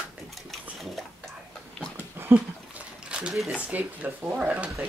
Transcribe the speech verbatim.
They didn't escape to the floor, I don't think.